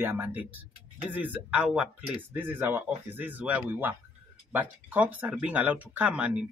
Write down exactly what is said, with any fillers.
their mandate. This is our place. This is our office. This is where we work. But cops are being allowed to come and